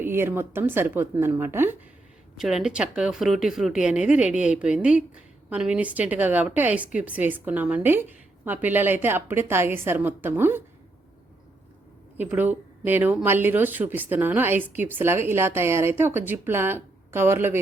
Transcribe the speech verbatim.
Year మొత్తం సరిపోతుంది అనమాట. చూడండి చక్కగా ఫ్రూటీ ఫ్రూటీ అనేది రెడీ అయిపోయింది. మనం ఇన్స్టెంట్గా కాబట్టి ఐస్ క్యూబ్స్ వేసుకున్నామండి. మా పిల్లలైతే అప్పుడే తాగేశారు మొత్తము. ఇప్పుడు నేను మళ్ళీ రోజు చూపిస్తున్నాను ఐస్ క్యూబ్స్ లాగా ఇలా తయారైతే ఒక జిప్ లా కవర్లో